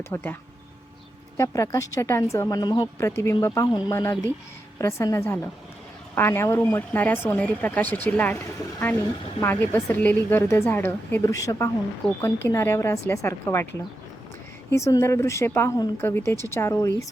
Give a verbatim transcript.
होत्या. त्या प्रकाशछटांचं मनमोहक प्रतिबिंब पाहून मन अगदी प्रसन्न झालं. पाण्यावर उमटणाऱ्या सोनेरी प्रकाशाची लाट आणि मागे पसरलेली गर्द झाडं हे दृश्य पाहून कोकण किनाऱ्यावर असल्यासारखं वाटलं. ही सुंदर दृश्ये पाहून कवितेच्या चार ओळी